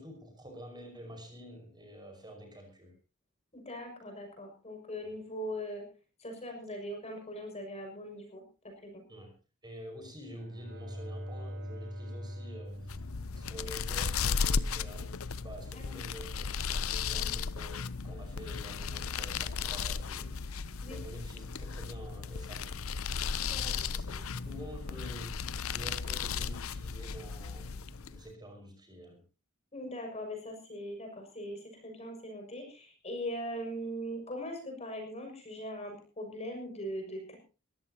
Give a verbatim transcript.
Nous pour programmer les machines et heu, faire des calculs. D'accord, d'accord. Donc heu, niveau, heu, software, vous avez aucun problème, vous avez un bon niveau, pas très bon? Ouais et aussi j'ai oublié de mentionner un point, je maîtrise aussi, heu, sur le G-S-P et C-A-M, bah, surtout le G-S-P. Le G-S-P c'est ce qu'on a fait lors de notre parcours académique et je Oui. maîtrise très, très bien, heu, S-A-P. Souvent le G-S-P est utilisé dans le secteur industriel. D'accord, beh, ça c'est d'accord, c'est c'est très bien, c'est noté et hem, comment est-ce que, par exemple, tu gères un problème de de